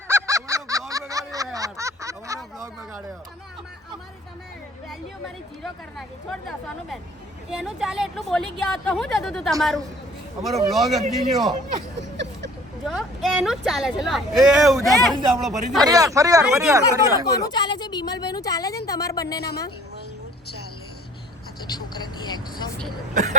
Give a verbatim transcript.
અમારો બ્લોગ બગાડ્યો યાર અમારો બ્લોગ બગાડ્યો તમે અમારી તમે વેલ્યુ મારી ઝીરો કરી નાખી છોડ દો સોનુબેન એનું ચાલે એટલું બોલી ગયા તો હું જતું તું તમારું અમારો બ્લોગ અટકી ગયો જો એનું જ ચાલે છે લો એ ઉધા ફરી જા આપણો ફરી જા ફરી યાર ફરી યાર ફરી યાર ફરી યાર કોનું ચાલે છે બીમલભાઈ નું ચાલે છે ને તમાર બંનેનામાં ચાલે આ તો છોકરાની એક્ઝામ